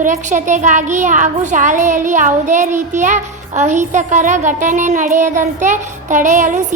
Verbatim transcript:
ಸುರಕ್ಷತೆಗಾಗಿ ಹಾಗೂ ಶಾಲೆಯಲ್ಲಿ ಯಾವುದೇ ರೀತಿಯ ಅಹಿತಕರ ಘಟನೆ ನಡೆಯದಂತೆ ತಡೆಯಲು